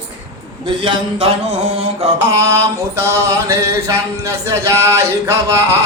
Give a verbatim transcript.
विजयन्धनुः कवामुतानेशन्यस्य जायि खवा